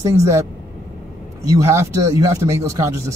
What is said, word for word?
things that you have to you have to make those conscious decisions.